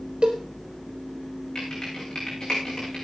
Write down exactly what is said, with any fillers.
(no speech)